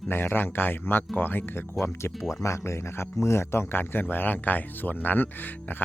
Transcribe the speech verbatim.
ในร่างกายมักก่อให้เกิดความเจ็บปวดมากเลยนะครับเมื่อต้องการเคลื่อนไหวร่างกายส่วนนั้นนะครับ